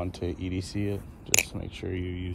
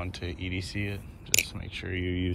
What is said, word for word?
Want to E D C it, just make sure you use